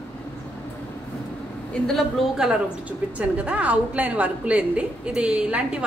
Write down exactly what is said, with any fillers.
ఇందులో blue colour ఒకటి చూపించాను కదా, అవుట్ లైన్ వర్క్ లేనిది. ఇది ఇలాంటి